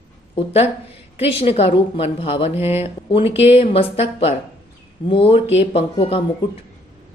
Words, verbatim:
उत्तर, कृष्ण का रूप मन भावन है। उनके मस्तक पर मोर के पंखों का मुकुट